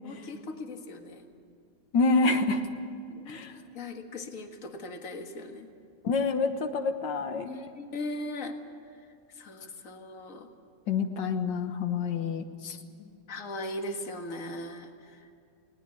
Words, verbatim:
大きい時ですよね。ねガーリックシュリンプとか食べたいですよね。え。ねえ、めっちゃ食べたい。ねえ、そうそう。え、みたいな、ハワイ。ハワイいいですよね。